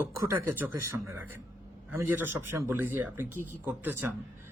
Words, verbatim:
লক্ষ্যটাকে চোখের সামনে রাখেন। আমি যেটা সবসময় বলি যে আপনি কি কি করতে চান